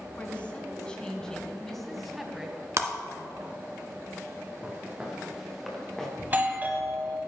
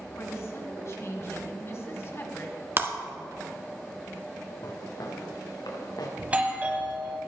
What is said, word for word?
For this changing, Missus Tepper